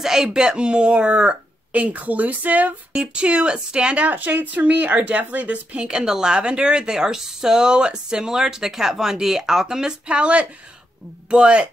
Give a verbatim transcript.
a bit more inclusive. The two standout shades for me are definitely this pink and the lavender. They are so similar to the Kat Von D Alchemist palette, but